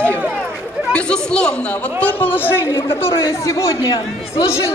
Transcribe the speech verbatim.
Безусловно, вот то положение, которое сегодня сложилось